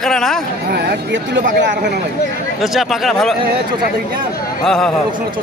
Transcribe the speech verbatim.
পাকড়া না তুলে পাকড়া আর হয় না ভাই পাকড়া ভালো। হ্যাঁ হ্যাঁ হ্যাঁ